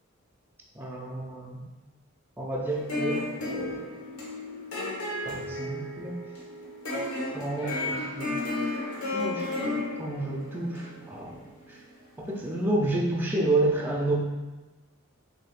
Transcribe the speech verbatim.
Un- on va dire que, euh, par exemple, quand je, quand je touche à... En fait, l'objet touché doit être un objet.